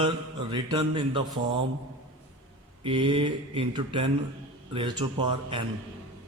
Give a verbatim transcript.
written in the form a into ten raised to power n.